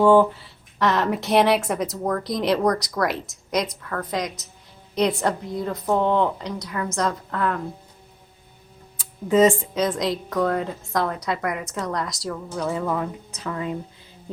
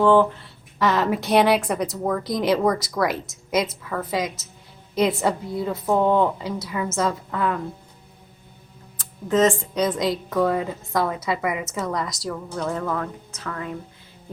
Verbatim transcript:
uh, mechanics of it's working, it works great. It's perfect. It's a beautiful in terms of, um, this is a good solid typewriter. It's going to last you a really long time.